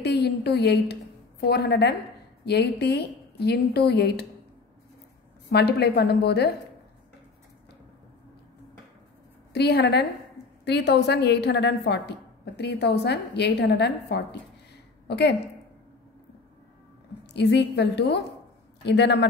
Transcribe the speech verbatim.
eighty into eight, four hundred eighty into eight. Multiply பண்ணும்போது three hundred three thousand eight hundred forty. three thousand eight hundred forty. Okay. Is equal to இந்த நம்ம